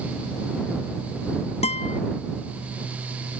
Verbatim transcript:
(no speech)